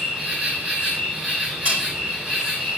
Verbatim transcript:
(no speech)